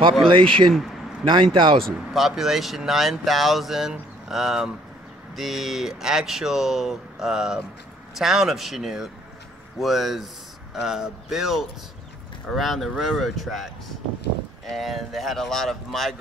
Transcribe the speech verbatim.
Population nine thousand. Population nine thousand. Um, the actual uh, town of Chanute was uh, built around the railroad tracks, and they had a lot of migrants.